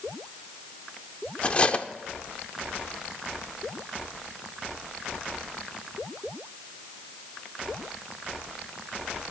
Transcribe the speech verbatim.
(no speech)